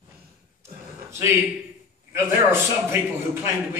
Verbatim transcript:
See, you know, there are some people who claim to be